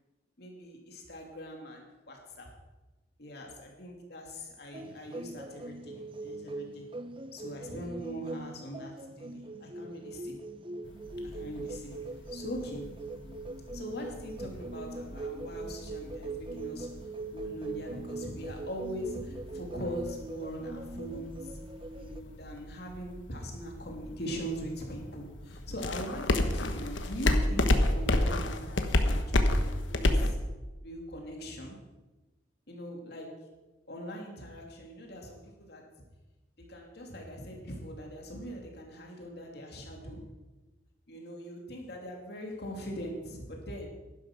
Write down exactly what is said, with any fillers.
maybe Instagram and WhatsApp. Yes, I think that's I, I use that every day. I use every day. So I spend more hours on that daily. I can't really see. I can't really see. So okay. So why still talking about um, how social media is making us more lonelier, because we are always focused more on our phones, you know, than having personal communications with people. So I want to know, do you think real connection? You know, like online interaction. You know, there are some people that they can, just like I said before, that there are some people that they can hide under their shadow. You know, you think that they are very confident, but then